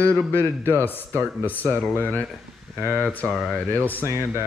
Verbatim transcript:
A little bit of dust starting to settle in it. That's all right, it'll sand out.